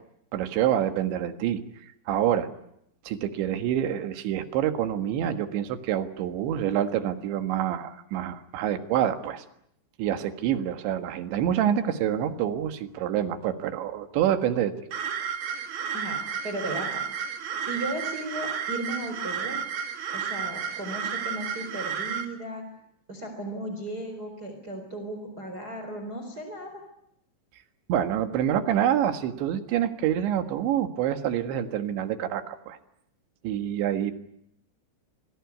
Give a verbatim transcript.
pero eso va a depender de ti. Ahora, si te quieres ir, eh, si es por economía, yo pienso que autobús es la alternativa más, más, más adecuada, pues, y asequible. O sea, la gente, hay mucha gente que se ve en autobús sin problemas, pues, pero todo depende de ti. Ah, pero de verdad, si yo decido irme en autobús, o sea, ¿cómo sé que no estoy perdida? O sea, ¿cómo llego? ¿Qué, qué autobús agarro? No sé nada. Bueno, primero que nada, si tú tienes que ir en autobús, puedes salir desde el terminal de Caracas, pues. Y ahí